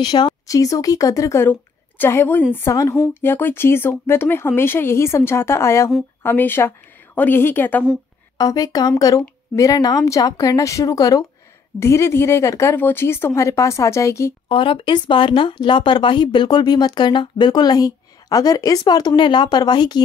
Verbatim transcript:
हमेशा चीजों की कदर करो, चाहे वो इंसान हो या कोई चीज हो। मैं तुम्हें हमेशा यही समझाता आया हूँ हमेशा, और यही कहता हूँ। अब एक काम करो, मेरा नाम जाप करना शुरू करो, धीरे धीरे कर कर वो चीज तुम्हारे पास आ जाएगी। और अब इस बार ना लापरवाही बिल्कुल भी मत करना, बिल्कुल नहीं। अगर इस बार तुमने लापरवाही की